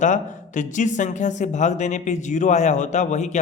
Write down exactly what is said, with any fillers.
था, तो जिस संख्या से भाग देने पे जीरो आया होता वही क्या